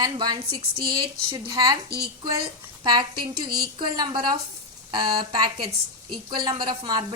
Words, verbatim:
and one sixty-eight should have equal packed into equal number of uh, packets, equal number of marble